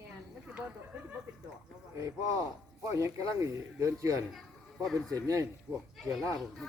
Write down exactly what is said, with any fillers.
ไอ้พ่อพ่อเห็นกำลังเดินเชือนพ่อเป็นเศษไงพวกเชือล่าพวกมัน